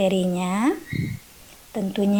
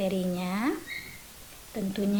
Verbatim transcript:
Materinya tentunya